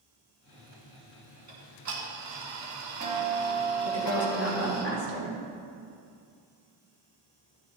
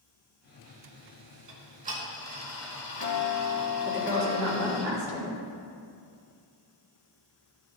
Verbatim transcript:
But the girls could not run faster.